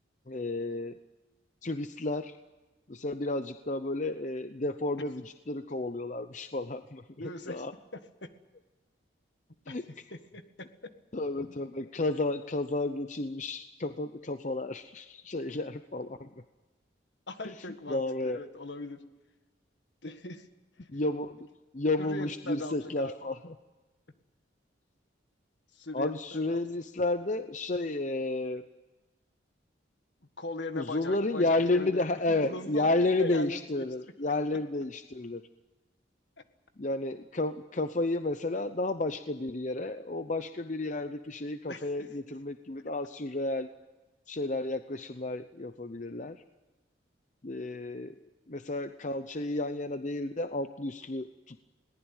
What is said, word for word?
Ee, turistler bu sefer birazcık daha böyle e, deforme vücutları kovalıyorlarmış falan Değil böyle mi? sağa. Tövbe tövbe kaza, kaza geçirmiş kafa, kafalar şeyler falan. Ay çok Daha mantıklı, böyle evet, olabilir. yamu, yamulmuş Surrealistlerden dirsekler falan. falan. Abi Surrealistlerden sürrealistlerde şey e, kol yerine bacak, uzuvların bacak yerlerini de yerine evet uzuvların yerleri yerlerini değiştirilir. değiştiriyor. Yerleri değiştirilir. Yani ka- kafayı mesela daha başka bir yere, o başka bir yerdeki şeyi kafaya getirmek gibi daha sürreal şeyler, yaklaşımlar yapabilirler. Ee, mesela kalçayı yan yana değil de altlı üstlü